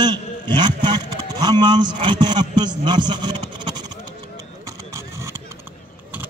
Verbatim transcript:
yaktak hammamiz aytayapmiz narsa